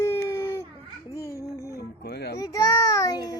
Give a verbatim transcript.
Koy